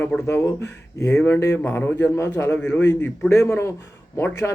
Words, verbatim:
పడతావో ఏమండి. మానవ జన్మ చాలా విలువైంది. ఇప్పుడే మనం మోక్షాన్ని